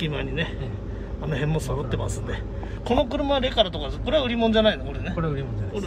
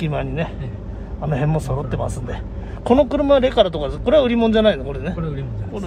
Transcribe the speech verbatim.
今にね、あの辺も揃ってますんで。この車レカラとかです。これは売り物じゃないのこれね。これは売り物じゃないです。